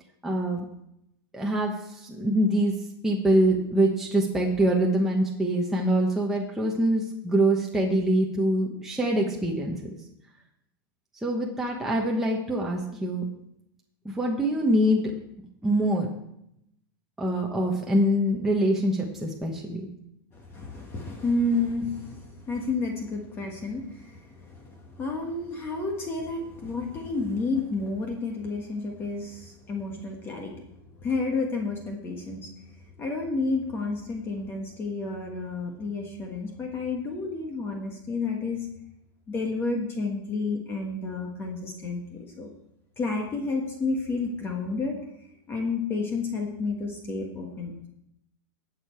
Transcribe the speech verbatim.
uh, have s- these people which respect your rhythm and space, and also where closeness grows steadily through shared experiences. So, with that, I would like to ask you, what do you need more uh, of in relationships, especially? Hmm, I think that's a good question. Um, I would say that what I need more in a relationship is emotional clarity, paired with emotional patience. I don't need constant intensity or uh, reassurance, but I do need honesty that is delivered gently and uh, consistently. So, clarity helps me feel grounded, and patience helps me to stay open.